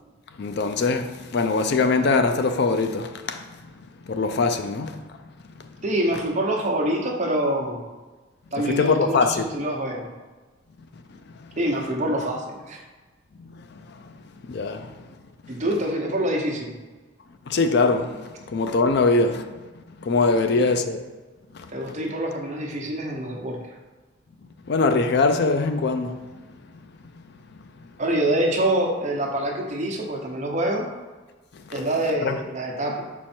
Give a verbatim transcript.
Entonces, bueno, básicamente agarraste los favoritos, por lo fácil, ¿no? Sí, me fui por los favoritos, pero Te también fuiste me por lo gusta mucho su fácil. estilo de juego. Sí, me fui por lo fácil. Ya. ¿Y tú te fuiste por lo difícil? Sí, claro, como todo en la vida, como debería de ser. ¿Te gusta ir por los caminos difíciles en los deportes? Bueno, arriesgarse de vez en cuando. Bueno, yo de hecho, eh, la pala que utilizo, porque también lo juego, es la de Pero, la de tap.